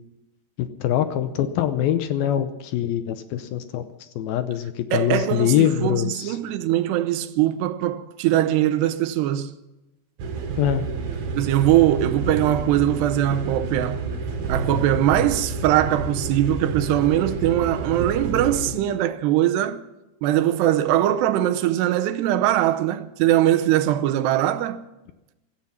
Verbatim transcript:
e trocam totalmente, né, o que as pessoas estão acostumadas, o que está É, é nos como se fosse livros. simplesmente uma desculpa para tirar dinheiro das pessoas. É, Tipo assim, eu vou, eu vou pegar uma coisa, eu vou fazer uma cópia, a cópia mais fraca possível, que a pessoa ao menos tenha uma, uma lembrancinha da coisa, mas eu vou fazer. Agora o problema do Senhor dos Anéis é que não é barato, né? Se ele ao menos fizesse uma coisa barata,